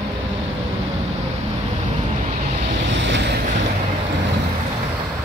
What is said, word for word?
(no speech)